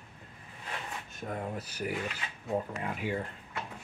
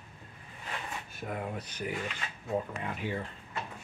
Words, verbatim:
So let's see, let's walk around here.